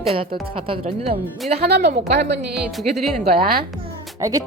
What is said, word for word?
내가 또 갖다 드렸는데 하나만 먹고 할머니 두 개 드리는 거야. 알겠지?